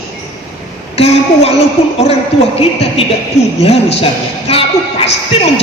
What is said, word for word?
Kamu walaupun orang tua kita tidak punya misalnya, kamu pasti menjadi